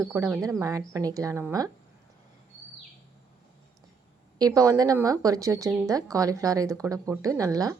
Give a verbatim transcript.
கூட வந்து நம்ம ஆட் பண்ணிக்கலாம். நம்ம இப்போ வந்து நம்ம பொரிச்சு வச்சுருந்த காலிஃப்ளவர் இது கூட போட்டு நல்லா